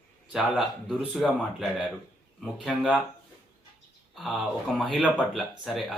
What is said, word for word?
చాలా దురుసుగా మాట్లాడారు. ముఖ్యంగా ఒక మహిళ పట్ల, సరే